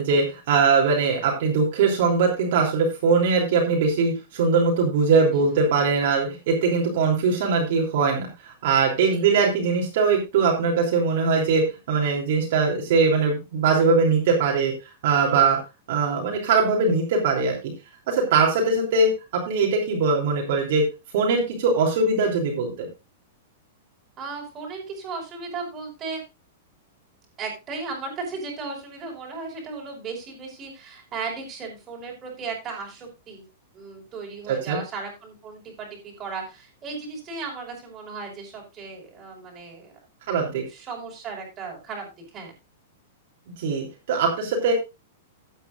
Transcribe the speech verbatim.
যে আ মানে আপনি দুঃখের সংবাদ কিন্তু আসলে ফোনে আরকি আপনি বেশি সুন্দর মতো বুঝায় বলতে পারেন। আর এতে কিন্তু কনফিউশন আরকি হয় না। আর টেক্সট দিলে আরকি জিনিসটাও একটু আপনার কাছে মনে হয় যে আ মানে জিনিসটা সে মানে বাজেভাবে নিতে পারে আ বা আ মানে খারাপভাবে নিতে পারে আরকি। আচ্ছা তার সাথে, সাথে আপনি এটা কি ব মনে করেন যে ফোনের কিছু অসুবিধা যদি বলতেন? আ ফোনের কিছু অসুবিধা বলতে একটাই আমার কাছে যেটা অসুবিধা মনে হয় সেটা হলো বেশি, বেশি অ্যাডিকশন ফোনের প্রতি একটা আসক্তি উম তৈরি হয়ে আচ্ছা, যাওয়া। সারাক্ষণ ফোন টিপাটিপি করা। এই জিনিসটাই আমার কাছে মনে হয় যে সবচেয়ে আ মানে খারাপ দিক। সমস্যার একটা খারাপ দিক। হ্যাঁ। জি, তো আপনার সাথে